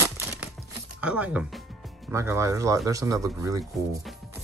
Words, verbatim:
I like them. I'm not gonna lie, there's a lot, there's some that look really cool.